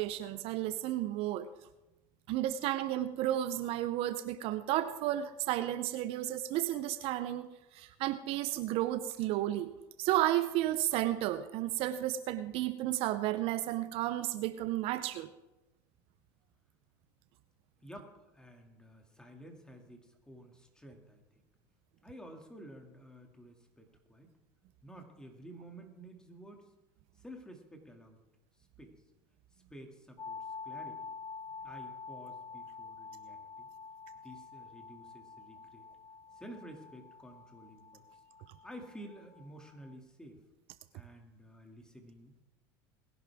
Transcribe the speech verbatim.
Patience, I listen more. Understanding improves, my words become thoughtful, silence reduces misunderstanding, and peace grows slowly. So I feel centered, and self respect deepens awareness, and calms become natural. Yup, and uh, silence has its own strength, I think. I also learned uh, to respect quiet. Not every moment needs words. Self respect allows space. Space supports clarity. I pause before reacting. This uh, reduces regret. Self respect control impulse. I feel uh, emotionally safe and uh, listening